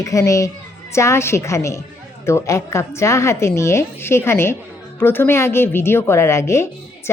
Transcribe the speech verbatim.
এখানে চা সেখানে, তো এক কাপ চা হাতে নিয়ে সেখানে প্রথমে আগে ভিডিও করার আগে